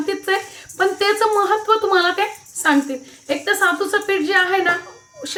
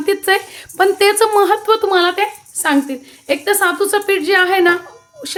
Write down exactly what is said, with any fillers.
तेच आहे, पण त्याचं महत्त्व तुम्हाला ते सांगते. एक तर सातूचं पीठ जे आहे ना